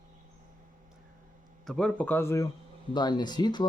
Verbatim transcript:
Тепер показую дальнє світло.